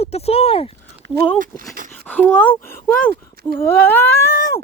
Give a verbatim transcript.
the floor. Whoa, whoa, whoa, whoa.